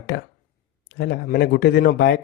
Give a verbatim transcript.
ଟା ହେଲା ମାନେ ଗୋଟେ ଦିନ ବାଇକ୍